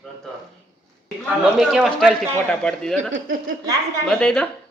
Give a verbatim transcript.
mummy કેવા style થી ફોટા પાડતી હતા બતાવી દો